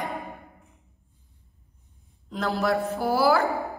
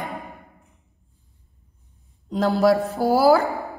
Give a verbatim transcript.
Number four.